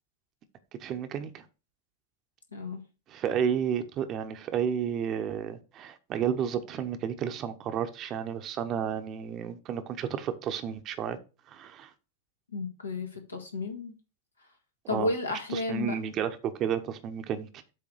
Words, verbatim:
أكيد في الميكانيكا. اه. في أي ق- يعني في أي مجال بالظبط في الميكانيكا لسه ما قررتش يعني، بس أنا يعني ممكن أكون شاطر في التصميم شوية. اوكي، في التصميم. طب وايه اه مش الأحلام تصميم بقى؟ الجرافيك وكده، تصميم ميكانيكي.